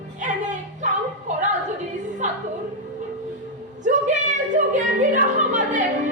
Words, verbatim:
এনে কাম করা যদি সাতুর যুগে যুগে বিরহ মাঝে